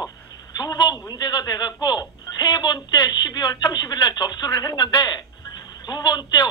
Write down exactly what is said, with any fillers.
두 번 문제가 돼갖고 세 번째 십이월 삼십일 날 접수를 했는데 두 번째